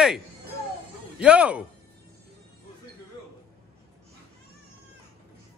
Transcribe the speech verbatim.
Hey! Yo!